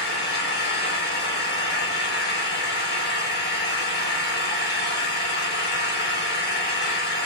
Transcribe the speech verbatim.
(no speech)